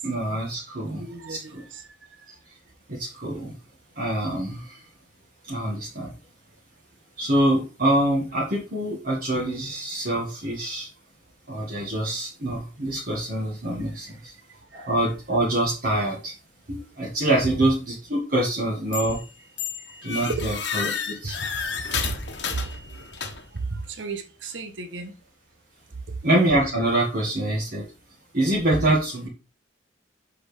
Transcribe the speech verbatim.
No, that's cool. It's cool. It's cool. Um, I understand. So, um, are people actually selfish, or they're just no? This question does not make sense, or or just tired? I feel as if those the two questions no do not uh, correlate. Sorry, say it again. Let me ask another question instead. Is it better to be